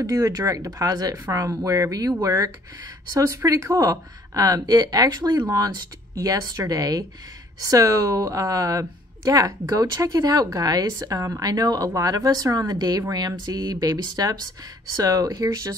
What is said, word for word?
do a direct deposit from wherever you work. So it's pretty cool. Um, it actually launched yesterday. So uh, yeah, go check it out, guys. Um, I know a lot of us are on the Dave Ramsey baby steps. So here's just